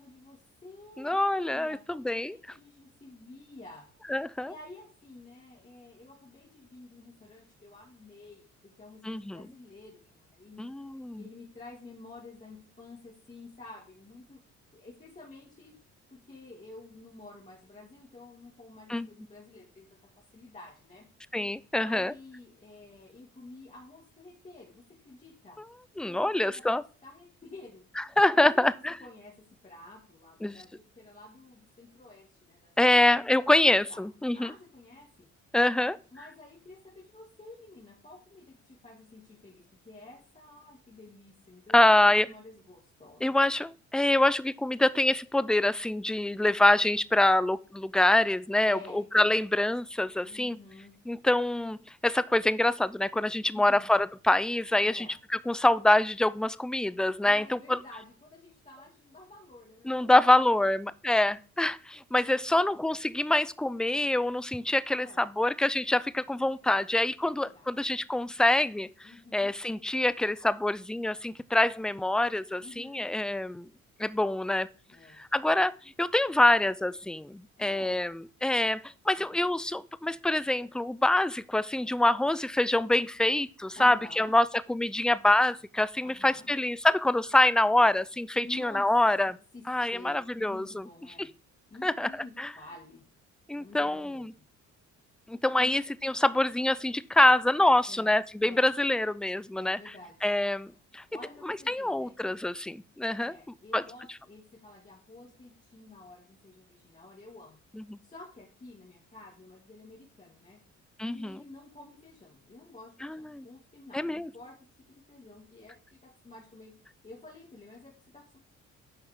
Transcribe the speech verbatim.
onde você Não, olha, eu também. a gente se via. E Aham. aí, assim, né, eh, eu acabei de vir de um restaurante que eu amei, porque é um restaurante Uhum. brasileiro, gente. Aí Hum. ele me traz memórias da infância, assim, sabe, muito especialmente porque eu não moro mais no Brasil, então eu não como mais as coisas Uhum. brasileiras, tem tanta facilidade, né. Sim, aham. Aí, eh, eu comi arroz carreteiro, você acredita? Hum, Eu olha comi só. arroz carreteiro. Eu não sei se você conhece esse prato lá do Brasil, porque ele é lá do do centro-oeste, né, da É, eu da conheço. Europa. Ah, Uhum. você conhece? Aham. Mas aí eu queria saber de você, menina, qual comida que te faz se sentir feliz? Porque essa, ai, que delícia, me trouxe muitas Ai, memórias eu gostosas. acho é, eu acho que comida tem esse poder, assim, de levar a gente pra lu lugares, né, ou ou É. pra lembranças, assim. Uhum. Então, essa coisa é engraçado, né, quando a gente mora Uhum. fora do país, aí a gente É. fica com saudade de algumas comidas, né, É, então quando verdade. Quando a gente tá lá, a gente não dá valor, não é Não dá verdade? valor, ma é. Mas é só não conseguir mais comer ou não sentir aquele É. sabor que a gente já fica com vontade. Aí quando quando a Verdade. gente consegue, eh, Uhum. sentir aquele saborzinho, assim, que traz memórias, assim, Uhum. é é bom, né. É. Agora, eu tenho várias, assim, É? eh é, mas eu eu sou mas, por exemplo, o básico, assim, de um arroz e feijão bem feito, sabe, que é a Aham. nossa comidinha básica, assim, me faz Aham. feliz. Sabe quando sai na hora, assim, feitinho na Nossa, hora? que Ai, é sede, muito maravilhoso. bom. Hum, nem me fale. Então Hum. então aí esse tem o saborzinho, assim, de casa, nosso, né, É, assim, bem é. brasileiro mesmo, né. Verdade. Eh, e te Olha uma mas tem coisa, né. outras, assim. Aham. É, eu Pode amo pode falar. esse você fala de arroz feitinho na hora, com feijão feitinho na hora, eu amo. Uhum. Só que aqui na minha casa, meu marido ele é americano, né, e Uhum. ele não come feijão, ele não gosta de feijão, Ai, ponto é final, não mesmo? importa o tipo de feijão que é, porque ele tá acostumado a comer eu falei pra ele: "Mas é porque você tá acos"